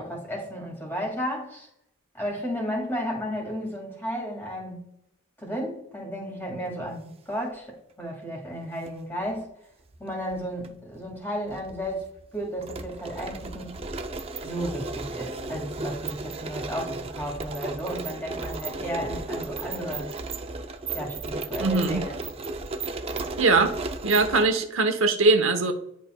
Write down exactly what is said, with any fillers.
was essen und so weiter. Aber ich finde, manchmal hat man halt irgendwie so einen Teil in einem drin, dann denke ich halt mehr so an Gott oder vielleicht an den Heiligen Geist, wo man dann so ein, so ein Teil in einem selbst spürt, dass es jetzt halt eigentlich nicht so wichtig ist. Also zum Beispiel ein neues Auto zu kaufen oder so, und dann denkt man halt eher an so andere, ja, spirituelle mhm. Dinge. Ja, ja, kann ich, kann ich verstehen. Also